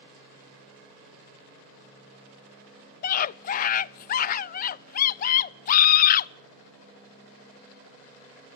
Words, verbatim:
(no speech)